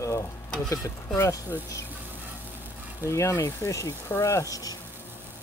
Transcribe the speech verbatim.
Oh, look at the crust. That's the yummy fishy crust.